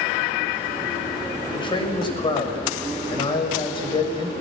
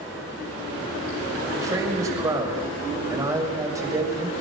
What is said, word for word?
The train was crowded, and I had to get in